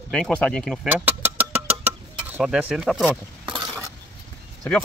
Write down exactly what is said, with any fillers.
Bem encostadinho aqui no ferro. Só desce ele e tá pronto. Você viu